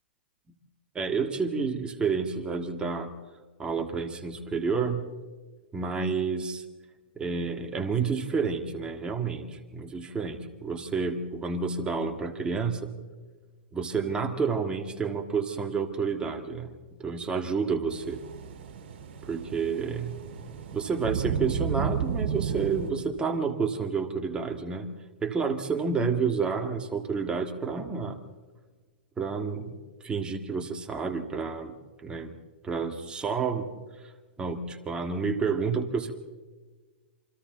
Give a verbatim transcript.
É, eu tive experiência já de dar aula para ensino superior, mas é, é muito diferente, né? Realmente, muito diferente. Você, quando você dá aula para criança, você naturalmente tem uma posição de autoridade, né? Então isso ajuda você, porque você vai ser questionado, mas você você está numa posição de autoridade, né? É claro que você não deve usar essa autoridade para para fingir que você sabe, para, né, para só não, tipo, ah, não me pergunta porque você